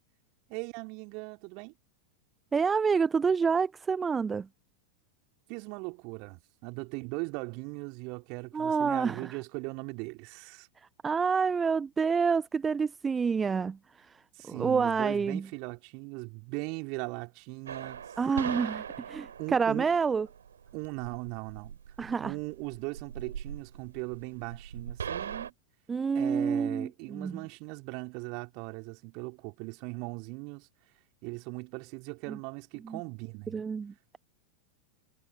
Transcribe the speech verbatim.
Ei, amiga, tudo bem? Ei, amigo, tudo jóia que você manda? Fiz uma loucura. Adotei dois doguinhos e eu quero que você me ajude a Ah, escolher o nome deles. ai, meu Deus, que delicinha. Sim, os dois bem Uai. filhotinhos, bem vira-latinhas. Ai, Um, um, caramelo? um, não, não, não. Um, os dois são pretinhos, com pelo bem baixinho, assim, é, e umas Hum. manchinhas brancas aleatórias, assim, pelo corpo. Eles são irmãozinhos, e eles são muito parecidos e eu quero nomes que combinem.